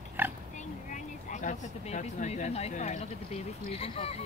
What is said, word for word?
Look at the babies moving, how far? Look at the babies moving.